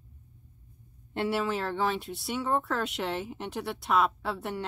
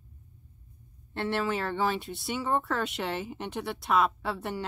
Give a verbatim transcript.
And then we are going to single crochet into the top of the next